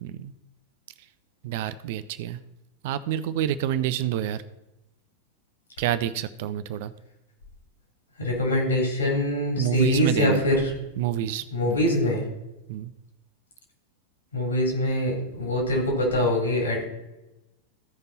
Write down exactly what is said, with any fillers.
Dark भी अच्छी है। आप मेरे को कोई रिकमेंडेशन दो यार, क्या देख सकता हूँ मैं थोड़ा। रिकमेंडेशन मूवीज़ में सीरीज या देखना, फिर मूवीज़। मूवीज में? मूवीज में वो तेरे को पता होगी,